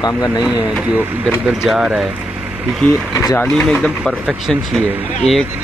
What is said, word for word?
काम का नहीं है जो इधर उधर जा रहा है, क्योंकि जाली में एकदम परफेक्शन चाहिए। एक